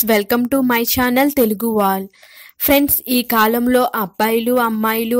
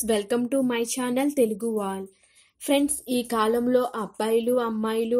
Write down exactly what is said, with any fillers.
Welcome to my channel Telugu wall. Friends, ఈ కాలంలో అబ్బాయిలు అమ్మాయిలు